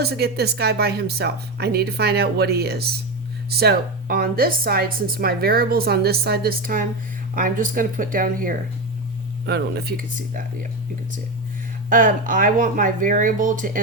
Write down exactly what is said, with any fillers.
to get this guy by himself. I need to find out what he is. So on this side, since my variable's on this side this time, I'm just going to put down here. I don't know if you can see that. Yeah, you can see it. Um, I want my variable to